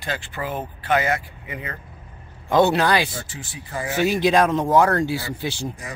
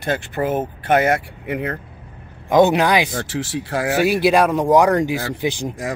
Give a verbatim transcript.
Tex Pro kayak in here. Oh, nice. A two-seat kayak. So you can get out on the water and do yeah. some fishing. Yeah.